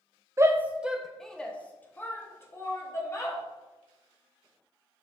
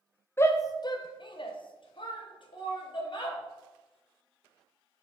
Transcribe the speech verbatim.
Mister Penis turned toward the mouth.